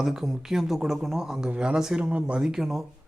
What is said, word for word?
அதுக்கு முக்கியத்துவம் கொடுக்கணும், அங்கே வேலை செய்கிறவங்கள மதிக்கணும்.